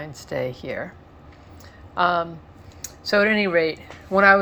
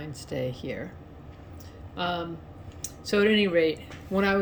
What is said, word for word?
and stay here. Um, so at any rate, when I was